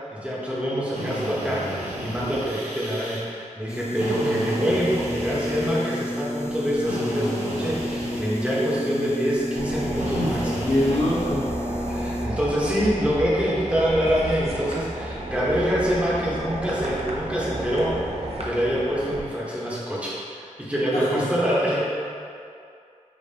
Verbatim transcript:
y ya observemos el caso de acá y mando a pedir que la dije, pero que le mueven porque García Márquez está a punto de esta sobre la noche en ya cuestión de diez, quince minutos más. Entonces sí, logré que ocultaran la araña. Entonces Gabriel García Márquez nunca se, nunca se enteró que le había puesto una infracción a su coche y que le había puesto la araña.